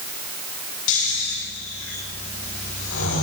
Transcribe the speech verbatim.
(no speech)